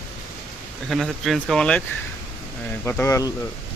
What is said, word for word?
এখানে আছে Prince Kamal lake. গতকাল